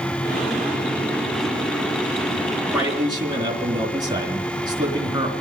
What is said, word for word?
Quietly she went up and knelt beside him, slipping her